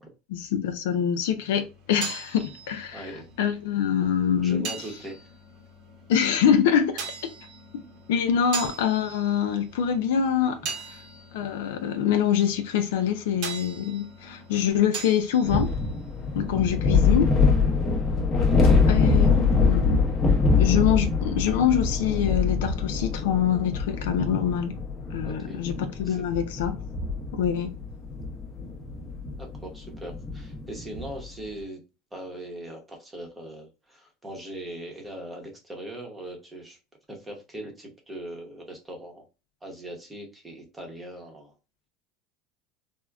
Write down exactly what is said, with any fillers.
Personne sucrée. Ouais, Euh, je m'en doutais. Et non, euh, je pourrais bien euh, mélanger sucré-salé. C'est, je le fais souvent quand je cuisine. Et je mange, je mange aussi euh, les tartes au citron, des trucs à mère normale. Euh, Ok, j'ai pas de problème avec ça. Oui. d'accord, super. Et sinon, si tu avais à partir euh, manger à, à l'extérieur, euh, tu je préfères quel type de restaurant? Asiatique, italien?